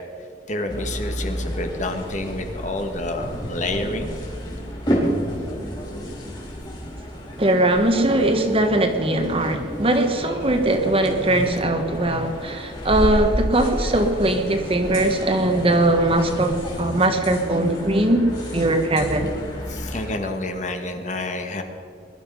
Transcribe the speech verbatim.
Tiramisu seems a bit daunting with all the layering. Tiramisu is definitely an art, but it's so worth it when it turns out well. Uh, the coffee so clay your fingers and the mascar- uh, mascarpone cream, pure heaven. I can only imagine. I have